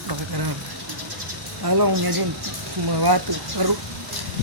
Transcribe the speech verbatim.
બાકી કરાવે. હાલો હું ત્યાં જઈને વાત કરું